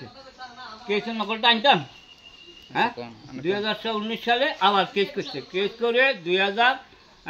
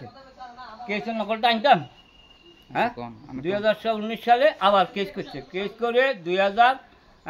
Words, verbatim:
কেসের নকলটা আনতাম, হ্যাঁ দুই হাজার উনিশ সালে আবার কেস করছে। কেস করে দুই হাজার